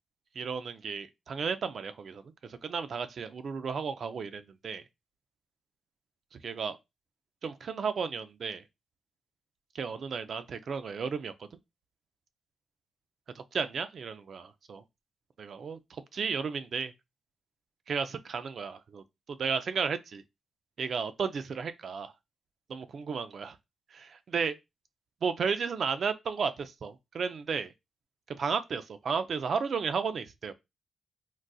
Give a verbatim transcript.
이러는 게 당연했단 말이야, 거기서는. 그래서 끝나면 다 같이 우르르르 학원 가고 이랬는데, 그래서 걔가 좀 큰 학원이었는데, 걔가 어느 날 나한테 그런 거야. 여름이었거든? 야, 덥지 않냐? 이러는 거야. 그래서 내가, 어, 덥지? 여름인데. 걔가 쓱 가는 거야. 그래서 또 내가 생각을 했지. 얘가 어떤 짓을 할까? 너무 궁금한 거야. 근데 뭐 별짓은 안 했던 것 같았어. 그랬는데, 그 방학 때였어. 방학 때에서 하루 종일 학원에 있었대요.